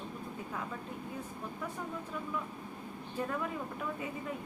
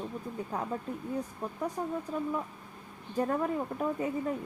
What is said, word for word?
జరుగుతుంది. కాబట్టి ఈ కొత్త సంవత్సరంలో జనవరి ఒకటవ తేదీన